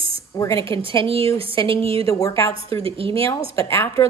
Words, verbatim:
We're going to continue sending you the workouts through the emails, but after